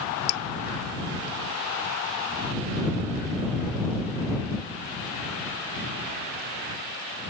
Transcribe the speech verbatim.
(no speech)